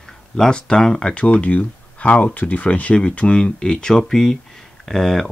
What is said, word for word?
Last time I told you how to differentiate between a choppy uh,